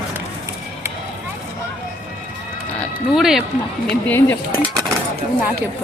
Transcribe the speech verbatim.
నువ్వు కూడా చెప్పు, నేను ఏం చెప్తాను, నువ్వు నాకు చెప్పు.